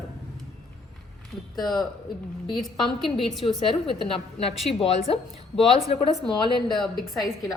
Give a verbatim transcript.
With beads, pumpkin beads చూసారు with nakshi balls. బాల్స్లో కూడా small and big సైజ్కి ఇలా